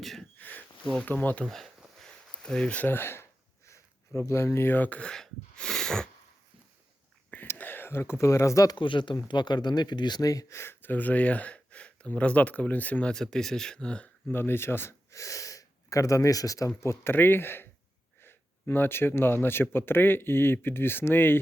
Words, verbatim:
По автоматам. Та і все. Проблем ніяких. Купили роздатку вже, там два кардани, підвісний. Це вже є там роздатка, блін, сімнадцять тисяч на даний час. Кардани щось там по три, наче, да, наче по три, і підвісний